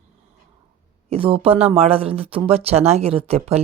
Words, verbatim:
ಇದು ಓಪನ್ ಮಾಡೋದ್ರಿಂದ ತುಂಬ ಚೆನ್ನಾಗಿರುತ್ತೆ ಪಲ್ಯ.